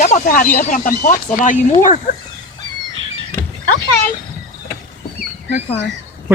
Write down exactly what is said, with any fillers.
I'm about to have you open up them pops. I'll buy you more. Okay. Her car.